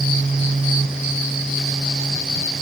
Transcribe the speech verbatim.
(no speech)